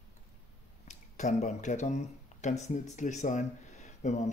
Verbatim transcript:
Kann beim Klettern ganz nützlich sein, wenn man